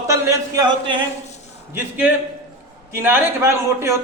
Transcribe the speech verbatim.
Focal lens क्या होते हैं? जिसके किनारे के भाग मोटे होते हैं।